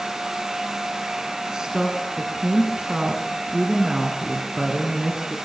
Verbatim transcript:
Stuff a pink top through the mouth with butter mixed with